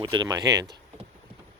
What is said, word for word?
with it in my hand.